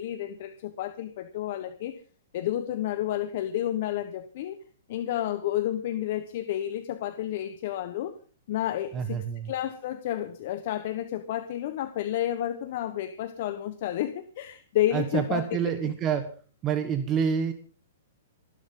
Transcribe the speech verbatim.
రెండు, రెండు చపాతీలు పెట్టు వాళ్ళకి ఎదుగుతున్నారు. వాళ్ళకి హెల్తీ ఉండాలని చెప్పి ఇంకా గోధుమ పిండి తెచ్చి డైలీ చపాతీలు చేయించేవాళ్ళు. నా ఎ సిక్స్త్ ఆహాహా! క్లాస్‌లో చ చ స్టార్ట్ అయిన చపాతీలు నా పెళ్ళయ్యే వరకు నా బ్రేక్‌ఫాస్ట్ ఆల్‌మోస్ట్ అదే. ఆ డైలీ చపాతీలే చపాతీలు. ఇంకా మరి ఇడ్లీ